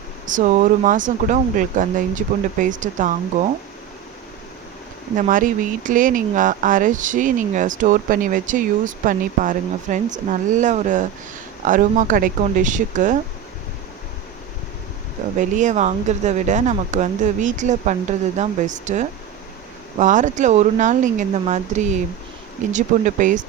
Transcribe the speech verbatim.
So ஒரு மாதம் கூட உங்களுக்கு அந்த இஞ்சி பூண்டு பேஸ்ட்டு தாங்கும். இந்த மாதிரி வீட்டிலே நீங்கள் அரைச்சி நீங்கள் ஸ்டோர் பண்ணி வச்சு யூஸ் பண்ணி பாருங்கள் ஃப்ரெண்ட்ஸ். நல்ல ஒரு அரோமா கிடைக்கும் டிஷ்ஷுக்கு. வெளியே வாங்கிறத விட நமக்கு வந்து வீட்டில் பண்ணுறது தான் பெஸ்ட்டு. வாரத்தில் ஒரு நாள் நீங்கள் இந்த மாதிரி இஞ்சி பூண்டு பேஸ்ட்